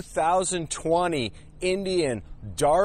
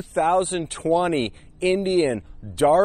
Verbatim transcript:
two thousand twenty Indian Dark